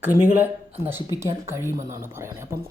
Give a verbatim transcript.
കൃമികളെ നശിപ്പിക്കാൻ കഴിയുമെന്നാണ് പറയുന്നത്. അപ്പം